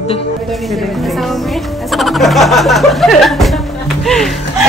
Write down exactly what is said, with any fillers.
Kasama mo eh. Kasama mo.